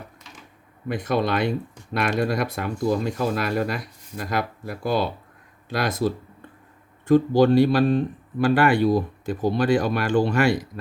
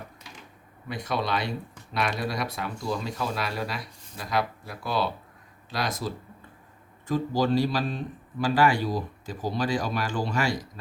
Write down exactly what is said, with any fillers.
ไม่เข้าไลฟ์นานแล้วนะครับสามตัวไม่เข้านานแล้วนะนะครับแล้วก็ล่าสุดชุดบนนี้มันมันได้อยู่แต่ผมไม่ได้เอามาลงให้